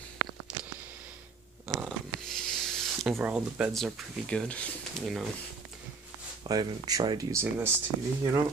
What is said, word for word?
Um, overall, the beds are pretty good, you know. I haven't tried using this T V, you know.